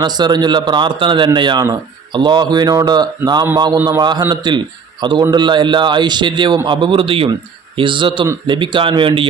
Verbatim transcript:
മനസ്സറിഞ്ഞുള്ള പ്രാർത്ഥന തന്നെയാണ്. അള്ളാഹുവിനോട് നാം വാങ്ങുന്ന വാഹനത്തിൽ അതുകൊണ്ടുള്ള എല്ലാ ഐശ്വര്യവും അഭിവൃദ്ധിയും ഇസ്സത്തും ലഭിക്കാൻ വേണ്ടി